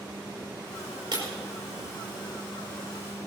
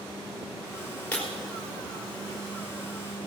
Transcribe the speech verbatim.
(no speech)